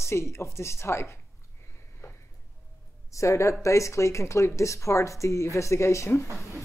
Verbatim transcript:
C of this type. So that basically concluded this part of the investigation.